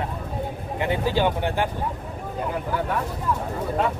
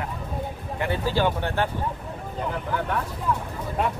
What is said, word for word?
Karena itu jangan pernah takut. Jangan pernah takut.